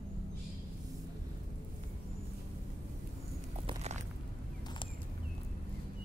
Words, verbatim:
(no speech)